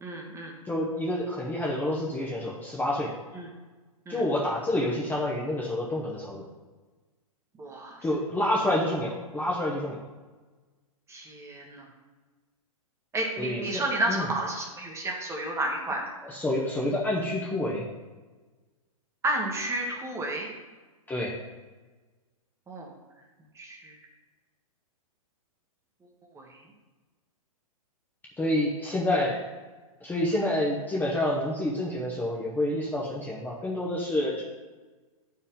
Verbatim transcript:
嗯嗯。就一个很厉害的俄罗斯职业选手十八岁。嗯，就嗯。我打这个游戏相当于那个时候的动感的操作。哇塞。就拉出来就是秒，拉出来就是秒。天呐。哎，你你所以这说你那时候打的嗯。是什么游戏啊？手游哪一款？手游手游的暗区突围。暗区突围？对。哦，暗区。突围。所以现在所以现在基本上能自己挣钱的时候，也会意识到存钱嘛，更多的是